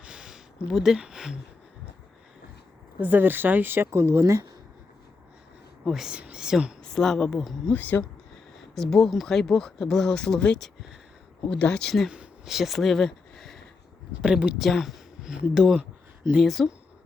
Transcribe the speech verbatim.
буде завершаюча колона. Ось, все, слава Богу. Ну все, з Богом, хай Бог благословить удачне, щасливе прибуття до низу.